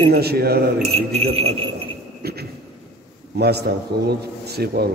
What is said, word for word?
Inna she'ara rizidi da patra. Mastan kholod, siparo.